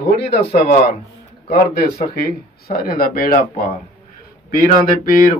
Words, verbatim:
होली दा सवाल कर दे सखी सारे दा बेड़ा पार पीरां दे पीर